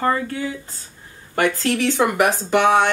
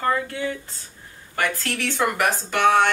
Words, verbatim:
Target. My T V's from Best Buy.